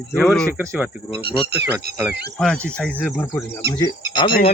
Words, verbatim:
यावर्षी कशी वाटते ग्रोथ कशी वाटते फळाची फळाची साईज भरपूर आहे म्हणजे अजून